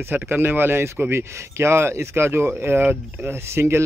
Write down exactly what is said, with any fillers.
Set करने वाले हैं इसको भी। क्या इसका जो सिंगल